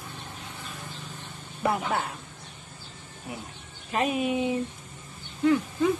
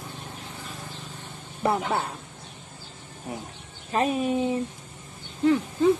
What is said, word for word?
Bàn bạc. Ừ. Thấy... Ừ. Ừ.